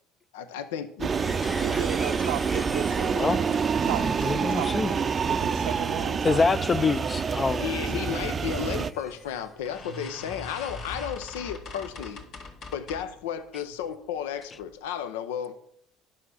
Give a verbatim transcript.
I, I think. Well, his attributes. Oh. He might be a late first round pick. That's what they're saying. I don't. I don't see it personally, but that's what the so-called experts. I don't know. Well,